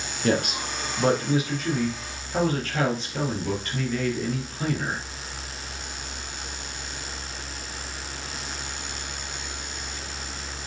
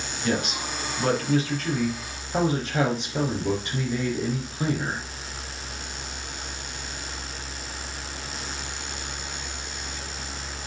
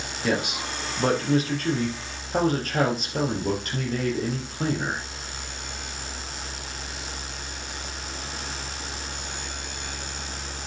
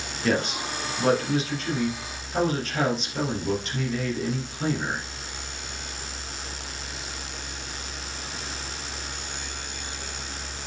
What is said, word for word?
Yes, but, Mister Jimmy, how is a child's spelling book to be made any plainer?